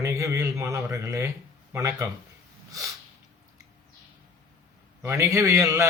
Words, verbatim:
வணிகவியல் மாணவர்களே வணக்கம். வணிகவியலில்